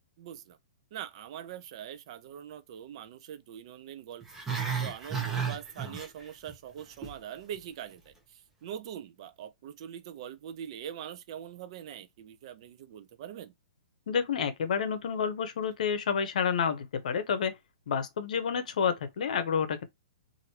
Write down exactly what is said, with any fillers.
বুঝলাম। না, আমার ব্যবসায় সাধারণত মানুষের দৈনন্দিন গল্প, ছোট আনন্দ বা স্থানীয় সমস্যার সহজ সমাধান বেশি কাজে দেয়। নতুন বা অপ্রচলিত গল্প দিলে মানুষ কেমন ভাবে নেয় সে বিষয়ে আপনি কিছু বলতে পারবেন? দেখুন, একেবারে নতুন গল্প শুরুতে সবাই সাড়া নাও দিতে পারে। তবে বাস্তব জীবনের ছোঁয়া থাকলে আগ্রহটা